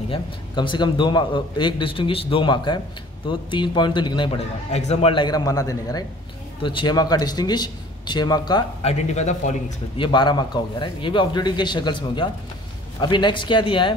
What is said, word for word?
ठीक है, कम से कम दो मार्क, एक डिस्टिंग्विश दो मार्क का है तो तीन पॉइंट तो लिखना ही पड़ेगा एग्जाम्पल डायग्राम बना देने का, राइट। तो छः मार्क का डिस्टिंग्विश, छः मार्क का आइडेंटिफाई द फॉलोइंग एक्सप्रेशन, ये बारह मार्क का हो गया, राइट। ये भी ऑब्जेक्टिव के शक्ल्स में हो गया। अभी नेक्स्ट क्या दिया है,